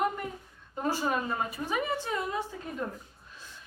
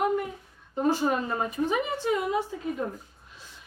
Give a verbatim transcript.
Тому що нам нема чим зайнятися, і у нас такий домик.